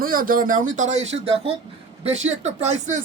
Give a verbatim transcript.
আর যারা নেওনি তারা এসে দেখো, বেশি একটা প্রাইস রেঞ্জ